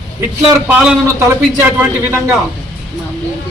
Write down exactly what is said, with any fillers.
Hitler పాలనను తలపించేటువంటి విధంగా